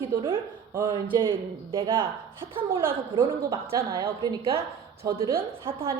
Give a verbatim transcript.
기도를 어 이제 내가 사탄 몰라서 그러는 거 맞잖아요. 그러니까 저들은 사탄이